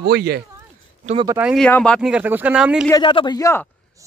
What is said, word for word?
वही है, तुम्हें बताएंगे यहाँ बात नहीं कर सकते, उसका नाम नहीं लिया जाता भैया।